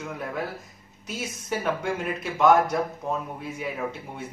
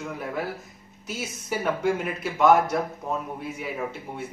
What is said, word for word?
level तीस से नब्बे मिनट के बाद जब पॉर्न मूवीज या इरोटिक मूवीज